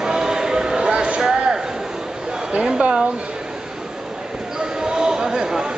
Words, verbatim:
Pressure. Stay inbound.